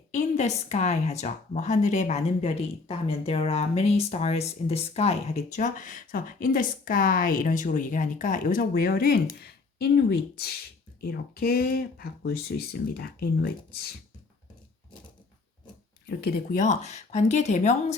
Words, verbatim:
in the sky 하죠. 뭐 하늘에 많은 별이 있다 하면 there are many stars in the sky 하겠죠. 그래서 in the sky 이런 식으로 얘기하니까 여기서 where는 in which 이렇게 바꿀 수 있습니다. in which 이렇게 되고요. 관계 대명사